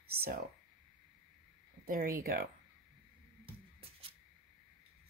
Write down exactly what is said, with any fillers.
So there you go.